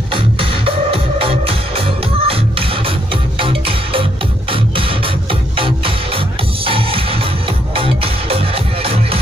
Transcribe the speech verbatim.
(no speech)